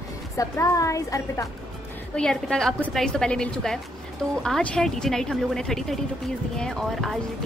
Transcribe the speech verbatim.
Surprise Arpita. तो ये अर्पिता आपको सरप्राइज़ तो पहले मिल चुका है। तो आज है डीजे नाइट, हम लोगों ने थर्टी थर्टी रुपीज़ दिए हैं और आज